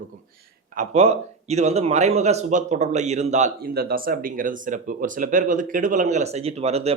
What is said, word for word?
இருக்கும். அப்போ இது வந்து மறைமுக சுப தொடர்பில் இருந்தால் இந்த தசை அப்படிங்கிறது சிறப்பு. ஒரு சில பேருக்கு வந்து கெடுபலன்களை செஞ்சுட்டு வருது